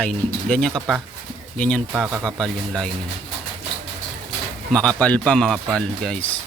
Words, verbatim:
lining. Ganyan ka pa. Ganyan pa kakapal yung lining. Makapal pa, makapal guys.